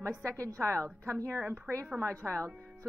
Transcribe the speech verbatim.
my second child. Come here and pray for my child so